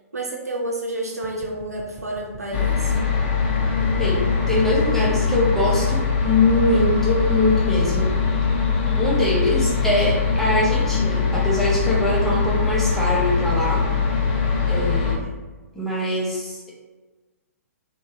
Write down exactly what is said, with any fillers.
Mas você tem alguma sugestão aí de algum lugar fora do país? Tem, tem dois lugares que eu gosto muito, muito mesmo. Um deles é a Argentina, apesar de que agora tá um pouco mais caro ir pra lá, é, mas